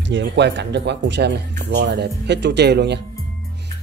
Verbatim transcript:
Giờ em quay cạnh cho các bác cùng xem này, cặp loa này đẹp hết chỗ chê luôn nha.